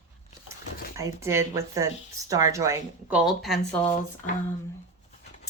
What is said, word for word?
I did with the Starjoy gold pencils. Um,